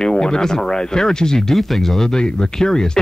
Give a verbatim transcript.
new one yeah, on the horizon. Parrots usually do things, though. They, they're curious.